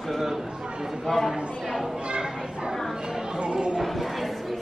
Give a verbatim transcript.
Uh,